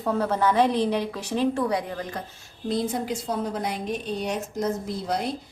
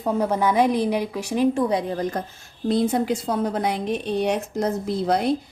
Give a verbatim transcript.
Form में बनाना है linear equation in two variable का। मीन्स हम किस फॉर्म में बनाएंगे, ए एक्स प्लस बी वाई